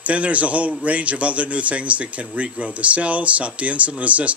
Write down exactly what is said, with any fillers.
Then there's a whole range of other new things that can regrow the cell, stop the insulin resistance.